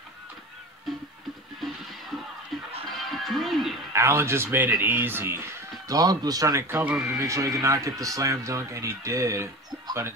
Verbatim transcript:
Allen just made it easy. Dog was trying to cover him to make sure he did not get the slam dunk, and he did. But